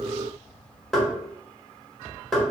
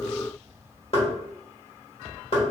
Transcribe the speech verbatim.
(no speech)